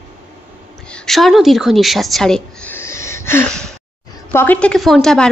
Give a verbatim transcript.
স্বর্ণ দীর্ঘ নিঃশ্বাস ছাড়ে। পকেট থেকে ফোনটা বার